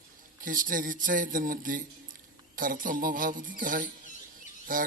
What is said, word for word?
খ্রিস্টের ইচ্ছায় এদের মধ্যে তারতম্য ভাব উদিত হয়।